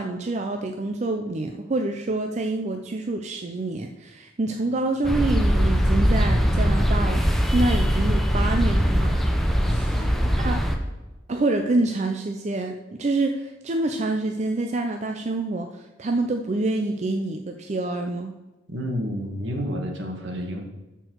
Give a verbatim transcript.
你至少得工作五年，或者说在英国居住十年。你从高中那年已经在加拿大了，那已经有八年了，或者更长时间，就是这么长时间在加拿大生活，他们都不愿意给你一个 P R 吗？嗯，英国的政策是英